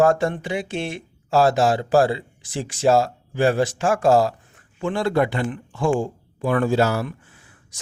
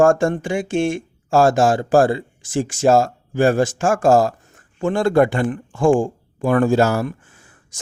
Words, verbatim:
स्वातंत्र्य के आधार पर शिक्षा व्यवस्था का पुनर्गठन हो, पूर्ण विराम।